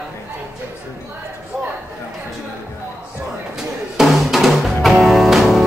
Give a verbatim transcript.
(no speech)